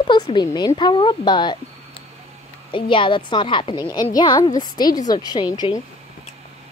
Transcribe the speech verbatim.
supposed to be main power-up, but yeah, that's not happening. And yeah, the stages are changing.